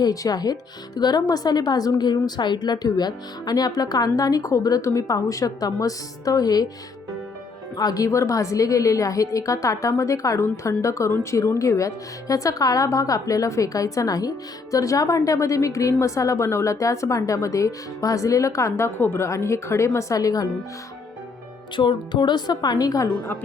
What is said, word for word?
घ्यायचे आहेत। गरम मसाले भाजून घेऊन साईडला ठेवूयात आणि आपला कांदा आणि खोबरं तुम्ही पाहू शकता मस्त हे आगीवर भाजले गेलेले आहेत। एका ताटामध्ये काढून थंड करून चिरून घेऊयात। ह्याचा काळा भाग आपल्याला फेकायचा नाही। तर ज्या भांड्यामध्ये मी ग्रीन मसाला बनवला त्याच भांड्यामध्ये भाजलेलं कांदा खोबरं आणि हे खडे मसाले घालून थोडंसं पाणी घालून